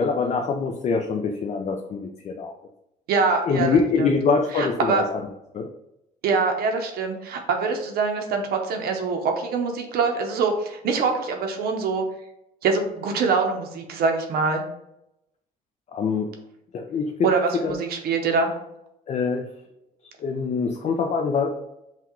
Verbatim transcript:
Aber nachher musst du ja schon 'n bisschen anders kommunizieren auch. Ja, ja, das Individ stimmt. Individualsport ist wieder was Aber anderes, ne? ja, ja, das stimmt. Aber würdest du sagen, dass dann trotzdem eher so rockige Musik läuft? Also so nicht rockig, aber schon so ja, so Gute-Laune-Musik, sage ich mal. Ähm, ja, ich bin Oder was für wieder Musik spielt ihr da? Äh, ich ähm, es kommt drauf an, wa